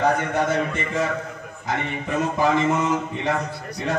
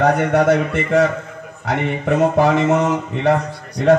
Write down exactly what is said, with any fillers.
राजेश दादा विटेकर आणि प्रमुख पाहुणे म्हणून विलास विलास